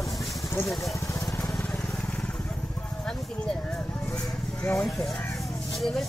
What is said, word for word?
Kami sini dah. Yang mana?